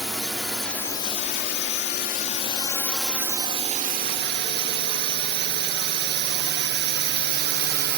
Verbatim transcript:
(no speech)